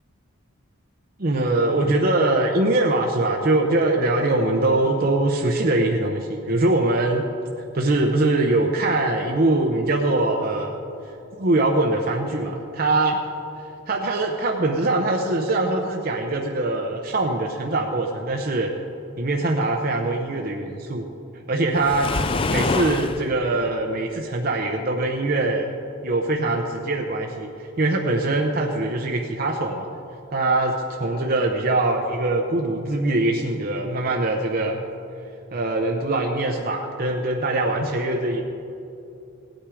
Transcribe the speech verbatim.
呃，我觉得音乐嘛，是吧？就就要聊一点我们都都熟悉的一些东西，比如说我们不是不是有看一部名叫做呃路摇滚的番剧嘛？它它它的它本质上它是虽然说它是讲一个这个少女的成长过程，但是里面掺杂了非常多音乐的元素，而且它每次这个每一次成长也都跟音乐有非常直接的关系，因为它本身它主角就是一个吉他手嘛。他从这个比较一个孤独自闭的一个性格，慢慢的这个呃能独当一面是吧？跟跟大家玩起了乐队